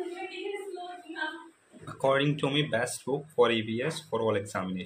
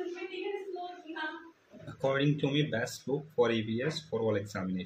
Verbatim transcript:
According to me, best book for E V S for all examinations.